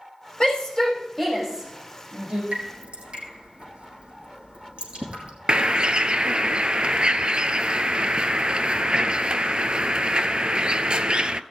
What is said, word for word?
Mister Penis. Duke.